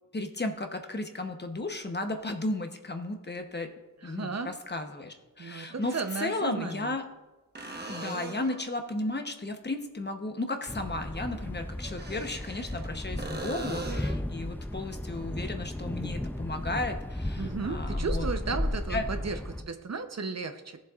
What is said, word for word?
Перед тем, как открыть кому-то душу, надо подумать, кому ты это, ну, Ага. рассказываешь. Ну, это Но в ценное целом осознание. я да, я начала понимать, что я, в принципе, могу, ну, как сама. Я, например, как человек верующий, конечно, обращаюсь к Богу и вот полностью уверена, что мне это помогает. Мгм. Ты А, чувствуешь, вот. да, вот эту вот Э поддержку? Тебе становится легче?